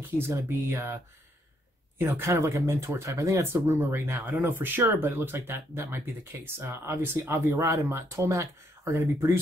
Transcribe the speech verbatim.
he's going to be, uh, you know, kind of like a mentor type. I think that's the rumor right now. I don't know for sure, but it looks like that that might be the case. Uh, obviously, Avi Arad and Matt Tomac are going to be producing